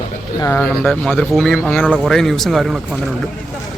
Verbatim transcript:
നമ്മുടെ മാതൃഭൂമിയും അങ്ങനെയുള്ള കുറേ ന്യൂസും കാര്യങ്ങളൊക്കെ വന്നിട്ടുണ്ട്.